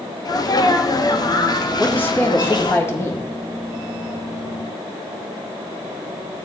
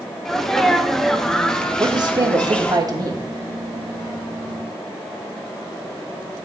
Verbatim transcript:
What does Scramble signify to me?